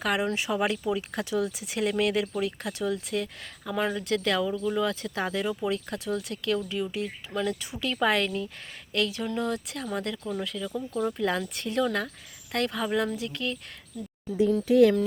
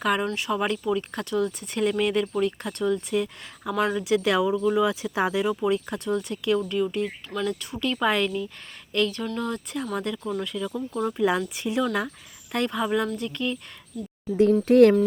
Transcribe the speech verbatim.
কারণ সবারই পরীক্ষা চলছে, ছেলে মেয়েদের পরীক্ষা চলছে, আমার যে দেওরগুলো আছে তাদেরও পরীক্ষা চলছে, কেউ ডিউটি মানে ছুটি পায়নি। এই জন্য হচ্ছে আমাদের কোনো সেরকম কোনো প্ল্যান ছিল না। তাই ভাবলাম যে কি দিনটি এমনি